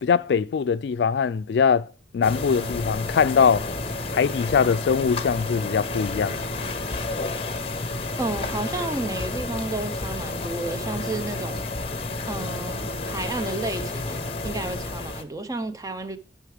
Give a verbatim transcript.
比较北部的地方和比较南部的地方看到海底下的生物像是比较不一样。哦，好像每个地方都差蛮多的，像是那种呃海岸的类型应该会差蛮多，像台湾就